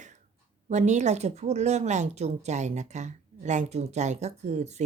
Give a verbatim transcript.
วันนี้เราจะพูดเรื่องแรงจูงใจนะคะแรงจูงใจก็คือ